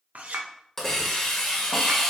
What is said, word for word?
(no speech)